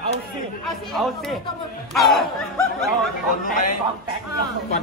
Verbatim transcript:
เอาสิเอาสิเอาเอาเอาแตกแตก